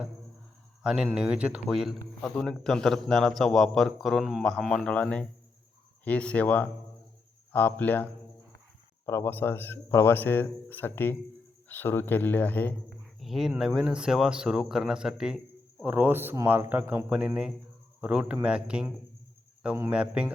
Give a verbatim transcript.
आणि नियोजित होईल. आधुनिक तंत्रज्ञानाचा वापर करून महामंडळाने ही सेवा आपल्या प्रवासा प्रवासासाठी सुरू केलेली आहे. ही नवीन सेवा सुरू करण्यासाठी रोस मार्टा कंपनीने रूट मॅकिंग मॅपिंग